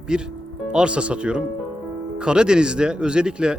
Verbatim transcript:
bir arsa satıyorum. Karadeniz'de özellikle